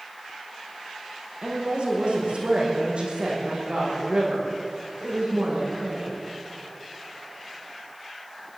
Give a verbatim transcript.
And Eliza wasn't swearing when she said, my God, the river. It was more like praying.